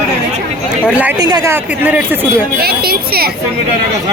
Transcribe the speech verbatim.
और लाइटिंग का कितने रेट से शुरू है?